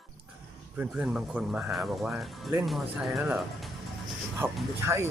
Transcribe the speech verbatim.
เพื่อนๆบางคนมาหาบอกว่าเล่นมอเตอร์ไซค์แล้วเหรอผมไม่ใช่